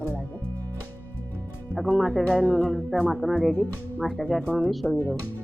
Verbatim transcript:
লাগে। এখন মাছের গায়ে নুন হলুদটা মাখানো রেডি, মাছটাকে এখন আমি সরিয়ে দেবো।